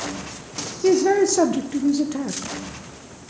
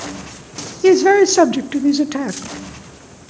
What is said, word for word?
He is very subject to this attack.